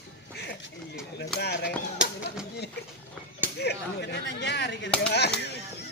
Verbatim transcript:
Nasara. Ano nangyari?